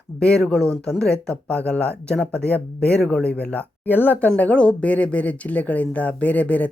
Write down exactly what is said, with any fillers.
ಬೇರುಗಳು ಅಂತಂದರೆ ತಪ್ಪಾಗಲ್ಲ. ಜನಪದೆಯ ಬೇರುಗಳು ಇವೆಲ್ಲ. ಎಲ್ಲ ತಂಡಗಳು ಬೇರೆ ಬೇರೆ ಜಿಲ್ಲೆಗಳಿಂದ ಬೇರೆ ಬೇರೆ